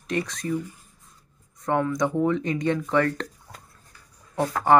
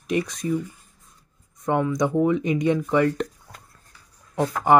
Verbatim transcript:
takes you from the whole Indian cult of art